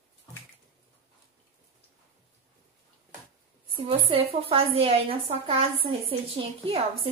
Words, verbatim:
Se você for fazer aí na sua casa essa receitinha aqui, ó, você